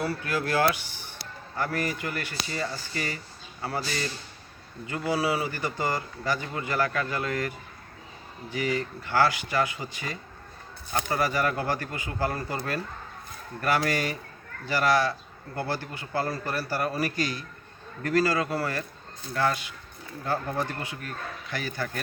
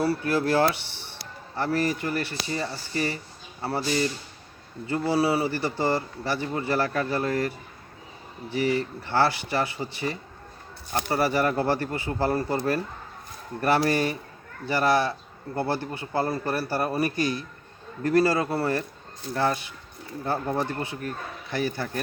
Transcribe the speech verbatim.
প্রিয় ভিউয়ার্স, আমি চলে এসেছি আজকে আমাদের যুব উন্নয়ন অধিদপ্তর গাজীপুর জেলা কার্যালয়ের যে ঘাস চাষ হচ্ছে। আপনারা যারা গবাদি পশু পালন করবেন, গ্রামে যারা গবাদি পশু পালন করেন তারা অনেকেই বিভিন্ন রকমের ঘাস গবাদি পশুকে খাইয়ে থাকেন।